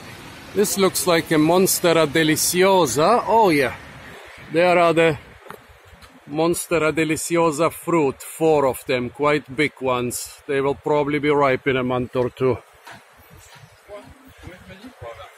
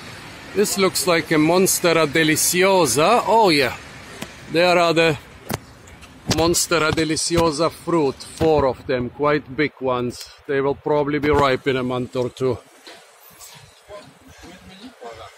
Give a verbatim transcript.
This looks like a Monstera deliciosa. Oh yeah, there are the Monstera deliciosa fruit, four of them, quite big ones. They will probably be ripe in a month or two.